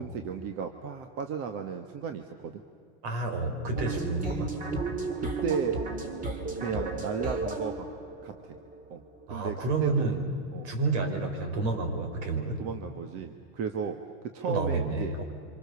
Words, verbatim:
색 연기가 팍 빠져나가는 순간이 있었거든. 아, 어, 그때 지금 거 맞아. 그때 그냥 날라간 거 같아. 어. 아, 근데 그러면은 어, 죽은 게 아니라 그냥 도망간 거야, 그 괴물은? 도망간 거지. 그래서 그 처음에 이제